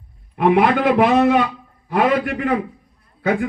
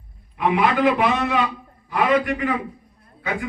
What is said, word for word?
ఆ మాటలో భాగంగా ఆ రోజు చెప్పినాం ఖచ్చితంగా